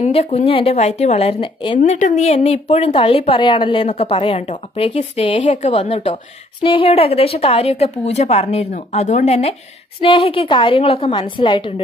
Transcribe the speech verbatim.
എന്റെ കുഞ്ഞ് എന്റെ വയറ്റിൽ വളരുന്നത്, എന്നിട്ടും നീ എന്നെ ഇപ്പോഴും തള്ളി പറയാണല്ലേ എന്നൊക്കെ പറയാം കേട്ടോ. അപ്പോഴേക്ക് സ്നേഹയൊക്കെ വന്നു കേട്ടോ. സ്നേഹയുടെ ഏകദേശം കാര്യമൊക്കെ പൂജ പറഞ്ഞിരുന്നു. അതുകൊണ്ട് തന്നെ സ്നേഹയ്ക്ക് കാര്യങ്ങളൊക്കെ മനസ്സിലായിട്ടുണ്ട്.